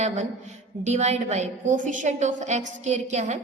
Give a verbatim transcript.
seven divide by coefficient of x square क्या है